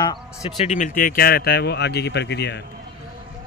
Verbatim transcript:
Subsidy मिलती है, क्या रहता है वो आगे की प्रक्रिया है।